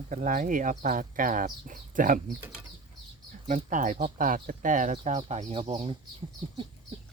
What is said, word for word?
เป็นไรเอาปลากาบจำมันตายเพราะปลากระแตแล้วเจ้าปลาหิงกระบง